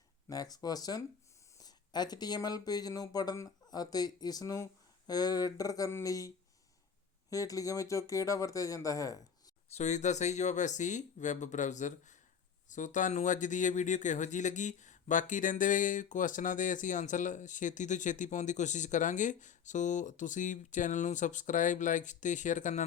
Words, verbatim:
Next question, H T M L page ਨੂੰ ਪੜ੍ਹਨ ਅਤੇ ਇਸ ਨੂੰ ਰੀਡਰ ਕਰਨ ਲਈ ਹੇਠਲੀਆਂ ਵਿੱਚੋਂ ਕਿਹੜਾ ਵਰਤਿਆ ਜਾਂਦਾ ਹੈ? ਸੋ ਇਸ ਦਾ ਸਹੀ ਜਵਾਬ ਹੈ ਸੀ, ਵੈਬ ਬਰਾਊਜ਼ਰ। ਸੋ ਤੁਹਾਨੂੰ ਅੱਜ ਦੀ ਇਹ ਵੀਡੀਓ ਕਿਹੋ ਜਿਹੀ ਲੱਗੀ? ਬਾਕੀ ਰਹਿੰਦੇ ਹੋਏ ਕੁਐਸਚਨਾਂ ਦੇ ਅਸੀਂ ਆਨਸਰ ਛੇਤੀ ਤੋਂ ਛੇਤੀ ਪਾਉਣ ਦੀ ਕੋਸ਼ਿਸ਼ ਕਰਾਂਗੇ। ਸੋ ਤੁਸੀਂ ਚੈਨਲ ਨੂੰ ਸਬਸਕ੍ਰਾਈਬ, ਲਾਈਕ ਅਤੇ ਸ਼ੇਅਰ ਕਰਨਾ